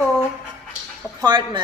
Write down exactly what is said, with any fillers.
apartment.